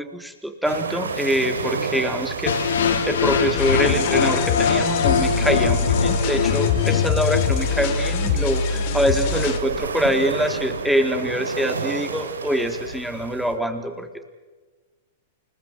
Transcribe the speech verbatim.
me gustó tanto eh, porque digamos que el profesor, el entrenador que teníamos no me caía muy bien. De hecho, esta es la hora que no me cae muy bien. Lo, a veces me lo encuentro por ahí en la, en la universidad y digo, oye, ese señor no me lo aguanto porque